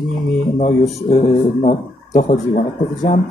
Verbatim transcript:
nimi no już no, dochodziło. Jak powiedziałam,